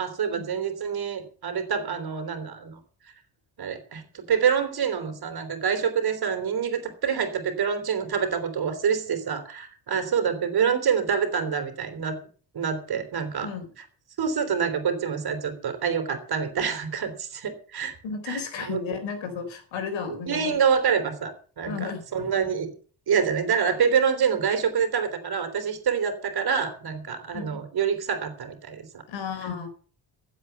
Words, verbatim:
あ、そういえば前日に、あれた、あの、なんだ、あの、あれ、えっと、ペペロンチーノのさ、なんか外食でさ、ニンニクたっぷり入ったペペロンチーノ食べたことを忘れしてさ、あ、そうだ、ペペロンチーノ食べたんだ、みたいにな、なって、なんか、うん。そうするとなんかこっちもさ、ちょっと、あ、よかった、みたいな感じで、まあ確かにね、なんかそう、あれだ、あの、原因がわかればさ、なんか、うん、そんなに嫌じゃない。だからペペロンチーノ外食で食べたから、私一人だったから、なんか、あの、うん。より臭かったみたいでさ。ああ。